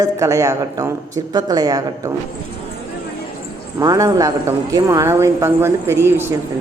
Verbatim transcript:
கலையாகட்டும், சிற்பக்கலையாகட்டும், மாணவர்களாகட்டும், முக்கியமாக மாணவர்களின் பங்கு வந்து பெரிய விஷயம்.